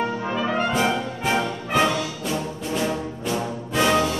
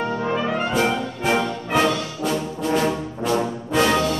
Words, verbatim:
(no speech)